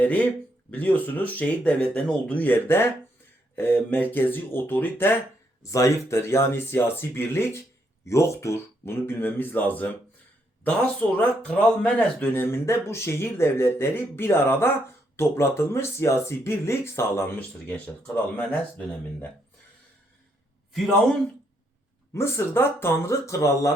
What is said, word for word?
Biliyorsunuz şehir devletlerinin olduğu yerde e, merkezi otorite zayıftır. Yani siyasi birlik yoktur. Bunu bilmemiz lazım. Daha sonra Kral Menez döneminde bu şehir devletleri bir arada toplatılmış, siyasi birlik sağlanmıştır gençler. Kral Menez döneminde. Firavun Mısır'da tanrı kralları